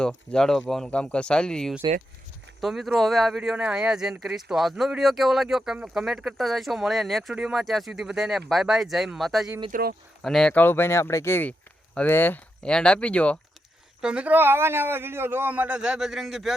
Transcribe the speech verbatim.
તો ઝાડવા પાવાનું કામકાજ ચાલી રહ્યું છે। તો મિત્રો હવે આ વિડીયોને અહીંયા જ એન્ડ કરીશ। તો આજનો વિડીયો કેવો લાગ્યો કમેન્ટ કરતા જશો। મળીએ નેક્સ્ટ વિડીયોમાં, ત્યાં સુધી બધાને બાય બાય, જય માતાજી મિત્રો। અને કાળુભાઈને આપણે કેવી હવે એન્ડ આપી દો। તો મિત્રો આવા ને આવા વિડીયો જોવા માટે જય બજરંગી।